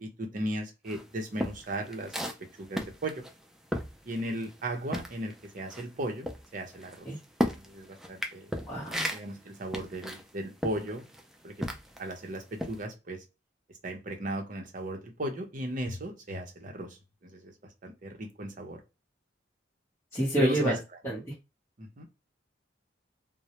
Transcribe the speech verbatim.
y tú tenías que desmenuzar las pechugas de pollo. Y en el agua en el que se hace el pollo, se hace el Sí. arroz. Entonces es bastante, Wow. digamos que el sabor del, del pollo, porque al hacer las pechugas, pues está impregnado con el sabor del pollo y en eso se hace el arroz. Entonces es bastante rico en sabor. Sí, se Luego oye se mezcla. bastante. Ujú.